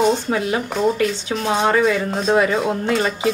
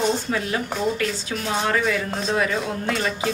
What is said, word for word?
raw സ്മെല്ലും raw ടേസ്റ്റും മാറി വരുന്നത് വരെ ഒന്ന് ഇളക്കി